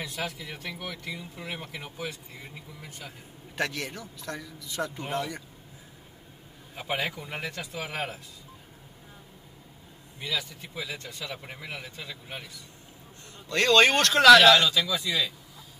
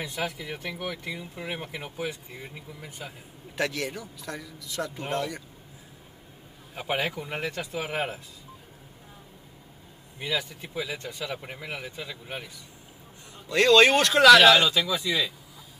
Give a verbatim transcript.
mensajes que yo tengo, tiene un problema que no puede escribir ningún mensaje. Está lleno, está saturado. No, ya. Aparece con unas letras todas raras. Mira este tipo de letras, Sara, poneme las letras regulares. Oye, hoy busco la... Mira, la... lo tengo así, ve.